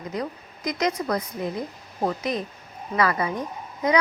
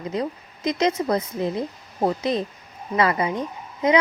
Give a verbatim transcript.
नागदेव तिथेच बसलेले होते. नागाने